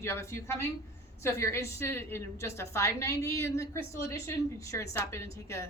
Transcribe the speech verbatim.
you have a few coming. So if you're interested in just a five ninety in the Crystal Edition, be sure to stop in and take a